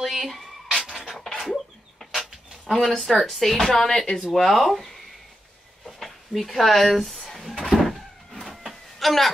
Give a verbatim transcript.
I'm going to start sage on it as well, because I'm not